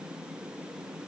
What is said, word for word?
(no speech)